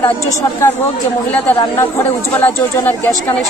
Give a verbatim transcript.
রাজ্য সরকার হোক যে মহিলাদের রান্নাঘরে উজ্জ্বলা যোজনার গ্যাস কানেকশন